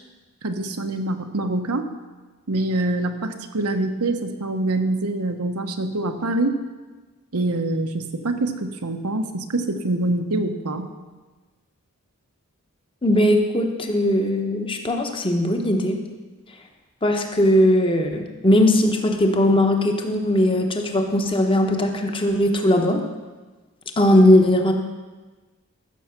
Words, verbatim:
traditionnel mar- marocain. Mais euh, la particularité, ça sera organisé euh, dans un château à Paris. Et euh, je ne sais pas qu'est-ce que tu en penses. Est-ce que c'est une bonne idée ou pas? Ben écoute, euh, je pense que c'est une bonne idée. Parce que même si tu vois que t'es pas au Maroc et tout, mais euh, tu vois, tu vas conserver un peu ta culture et tout là-bas. En Iran.